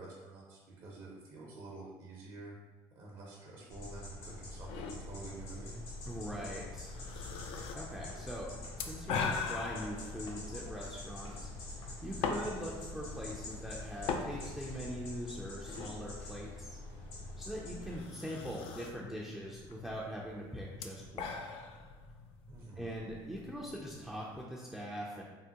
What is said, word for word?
restaurants because it feels a little easier and less stressful than cooking something totally new. Right. Okay, so since you can try new foods at restaurants, you could look for places that have tasting menus or smaller plates so that you can sample different dishes without having to pick just one. And you can also just talk with the staff and